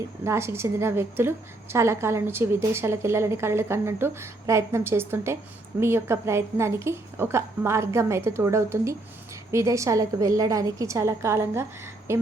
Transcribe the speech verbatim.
రాశికి చెందిన వ్యక్తులు చాలా కాలం నుంచి విదేశాలకు వెళ్ళాలని కలలు కన్నట్టు ప్రయత్నం చేస్తుంటే మీ యొక్క ప్రయత్నానికి ఒక మార్గం అయితే తోడవుతుంది. విదేశాలకు వెళ్ళడానికి చాలా కాలంగా